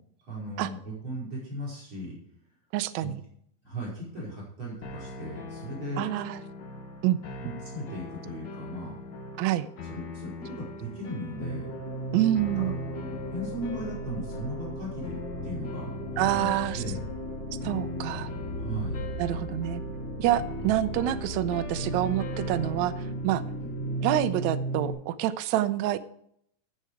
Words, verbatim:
あ、録音できますし、その、確かに。はい、切ったり貼ったりとかして、それで、ああ、うん、煮詰めていくというか、まあ、はい。そういうそういうことができるので、うーなんか、ん。演奏の場合だったらもうその場限りっていうのがあああ、すってそうか。はい。なるほどね。いや、なんとなくその私が思ってたのは、まあ、ライブだとお客さんが